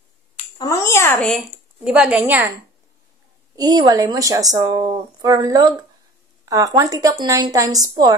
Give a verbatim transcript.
Ang mangyayari, di ba ganyan? Ihiwalay mo siya. So, for log, uh, quantity of nine times four,